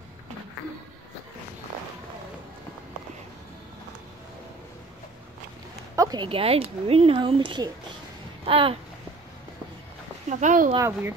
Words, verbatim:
Okay guys, we're in home six. Uh, I found a lot of weird